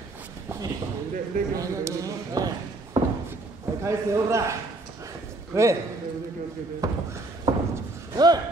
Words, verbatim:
对对对对对。哎，开始了，对。哎。